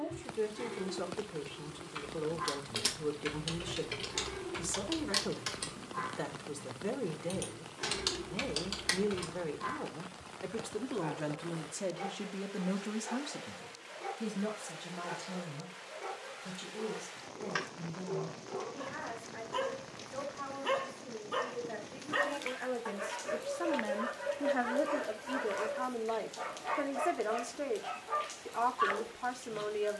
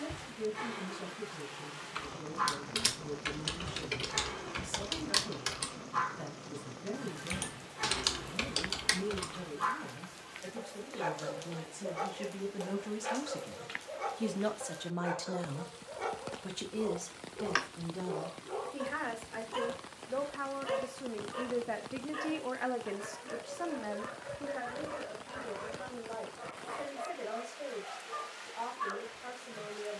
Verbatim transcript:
Interpretation for all doctors who have given them a ship. The sudden rattle. That was the very day, very, really very hour at which the little old gentleman had said he should be at the notary's house again. He's not such a mite now, but he is deaf and dumb. He has, I think, no power of assuming either that dignity or elegance which some men who have little of either in common life can exhibit on the stage, often with parsimony of